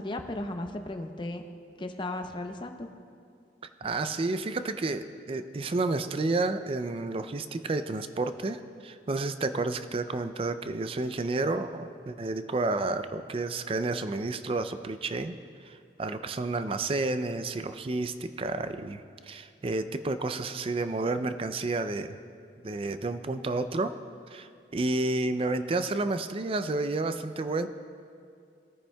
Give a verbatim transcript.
día, pero jamás te pregunté qué estabas realizando. Ah, sí, fíjate que eh, hice una maestría en logística y transporte. No sé si te acuerdas que te había comentado que yo soy ingeniero, me dedico a lo que es cadena de suministro, a supply chain, a lo que son almacenes y logística y eh, tipo de cosas así de mover mercancía de, de, de un punto a otro. Y me aventé a hacer la maestría, se veía bastante bueno.